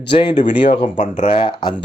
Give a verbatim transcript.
giant விநியோகம் பண்ணுற அந்த